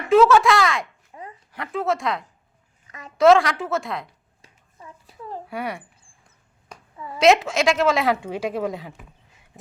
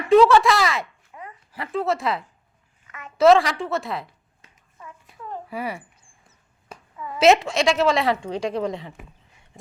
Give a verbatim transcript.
হাঁটু কোথায়? হাঁটু কোথায়? তোর হাঁটু কোথায়? হ্যাঁ পেট, এটাকে বলে হাঁটু, এটাকে বলে হাঁটু।